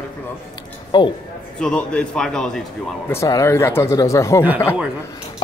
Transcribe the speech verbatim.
For those. Oh. So it's five dollars each if you want one. That's all right. I already got tons of those at home. Yeah, no worries, man.